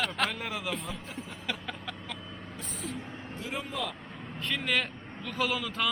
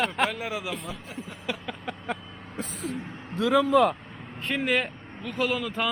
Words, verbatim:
Öperler adamlar. Durum bu. Şimdi bu kolonu tam